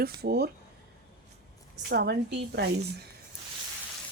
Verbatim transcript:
four seventy price